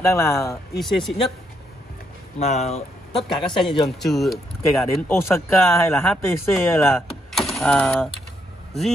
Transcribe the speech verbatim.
đang là i xê xịn nhất mà tất cả các xe thị trường, trừ kể cả đến Osaka hay là hát tê xê hay là uh,